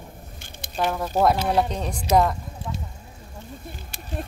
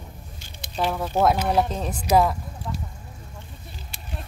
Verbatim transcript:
para makakuha ng malaking isda.